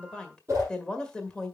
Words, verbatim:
the bank. Then one of them pointed